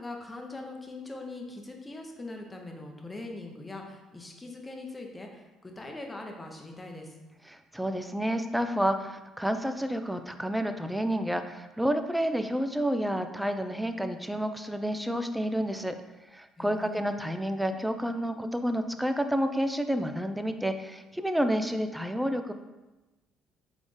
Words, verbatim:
が患者の緊張に気づきやすくなるためのトレーニングや意識づけについて具体例があれば知りたいです。そうですね。スタッフは観察力を高めるトレーニングやロールプレイで表情や態度の変化に注目する練習をしているんです。声かけのタイミングや共感の言葉の使い方も研修で学んでみて、日々の練習で対応力